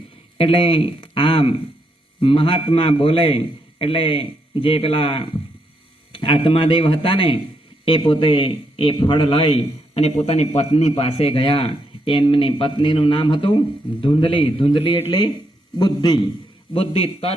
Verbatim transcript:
એટલે આમ મહાત્મા બોલે એટલે જે પેલા આત્માદેવ હતા ને એ પોતે એ ફળ લઈ અને પોતાની પત્ની પાસે ગયા. એમની પત્નીનું નામ હતું ધુંધલી. ધુંધલી એટલે બુદ્ધિ. બુદ્ધિ તર